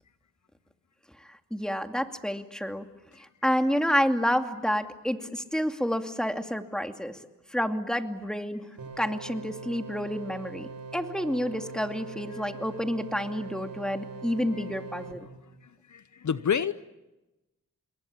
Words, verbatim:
Yeah, that's very true. And you know, I love that it's still full of sur- surprises. From gut brain connection to sleep role in memory. Every new discovery feels like opening a tiny door to an even bigger puzzle. The brain